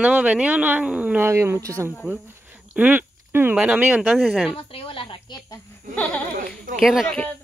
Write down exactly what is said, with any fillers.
Cuando hemos venido no, han, no ha habido mucho zancudo. Bueno, amigo, entonces... Eh, hemos traído las raquetas. ¿Qué raqueta?